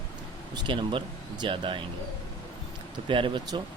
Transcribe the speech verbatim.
उसके नंबर ज़्यादा आएंगे। तो प्यारे बच्चों,